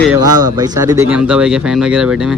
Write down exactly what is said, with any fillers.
वाह भाई, सारी देखें हम दवाई के फैन वगैरह बैठे में।